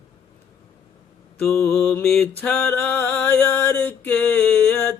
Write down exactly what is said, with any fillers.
তুমি ছাড়া আর কে